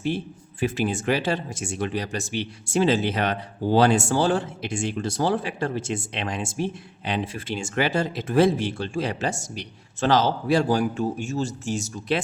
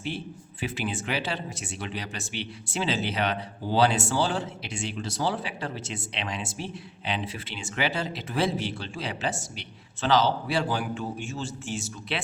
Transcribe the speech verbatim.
b, fifteen is greater, which is equal to a plus b. Similarly here, one is smaller, it is equal to smaller factor, which is a minus b, and fifteen is greater, it will be equal to a plus b. So now we are going to use these two cases